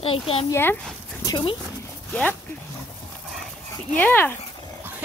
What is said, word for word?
Like, um, yeah, show me. Yep. But yeah.